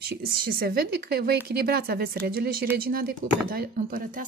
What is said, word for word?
Și, și se vede că vă echilibrați, aveți regele și regina de cupe, da? Împărăteasa